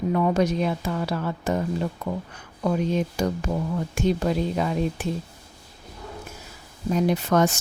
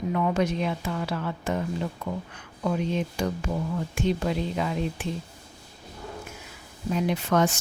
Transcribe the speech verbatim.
नौ बज गया था रात हम लोग को, और ये तो बहुत ही बड़ी गाड़ी थी। मैंने फर्स्ट